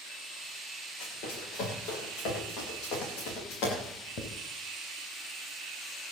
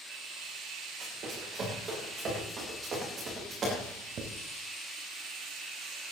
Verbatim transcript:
(no speech)